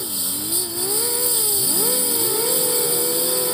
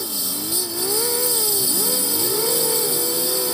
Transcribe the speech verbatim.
(no speech)